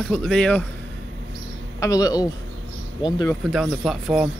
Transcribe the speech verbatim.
Back up the video, have a little wander up and down the platform.